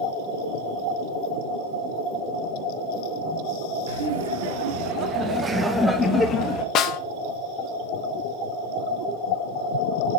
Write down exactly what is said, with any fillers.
(no speech)